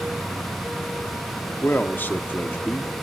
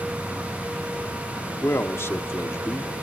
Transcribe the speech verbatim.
Well, said Fledgeby,